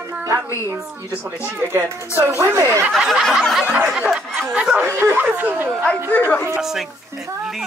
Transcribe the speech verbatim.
That means you just want to cheat again. So women! I do! I think at least